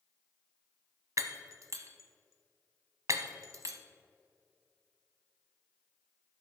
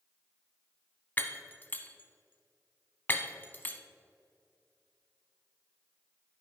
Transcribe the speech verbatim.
(no speech)